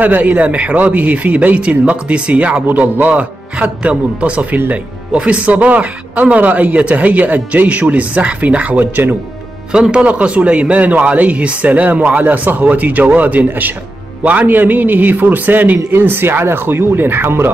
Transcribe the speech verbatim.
ذهب إلى محرابه في بيت المقدس يعبد الله حتى منتصف الليل. وفي الصباح أمر أن يتهيأ الجيش للزحف نحو الجنوب، فانطلق سليمان عليه السلام على صهوة جواد أشهب، وعن يمينه فرسان الإنس على خيول حمراء.